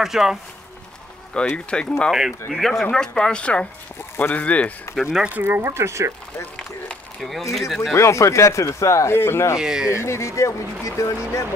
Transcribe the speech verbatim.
Y'all. Go ahead, you can take them out. Hey, we got the nuts by itself. What is this? The nuts to go with this shit. Yeah, we don't, need the we don't put that to the side yeah, for now. Yeah, yeah, you need to eat that when you get done eating that.